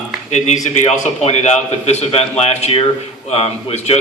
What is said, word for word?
It needs to be also pointed out that this event last year um, was just